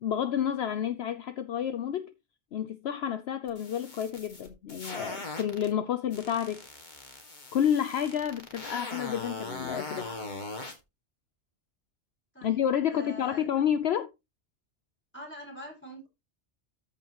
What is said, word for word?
بغض النظر عن إن أنتِ عايزة حاجة تغيّر مودِك، أنتِ الصحة نفسها هتبقى بالنسبة لِك كويسة جدًا، يعني في ال للمفاصل بتاعتِك، كل حاجة بتبقى حلوة جدًا في ال في ده. أنتِ طيب already كنتِ بتعرفي آآ تعومي وكده؟ آه، لأ أنا باعرف أعوم.